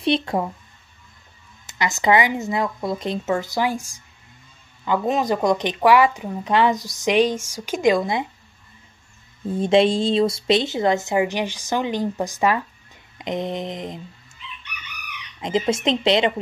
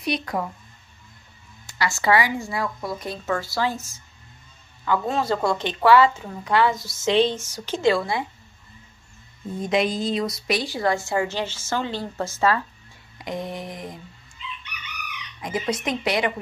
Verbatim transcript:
fica, ó. As carnes, né, eu coloquei em porções. Alguns eu coloquei quatro, no caso, seis, o que deu, né? E daí os peixes, ó, as sardinhas já são limpas, tá? É... Aí depois tempera com